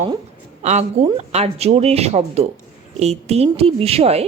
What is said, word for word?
আগুন আর জোরে শব্দ, এই তিনটি বিষয়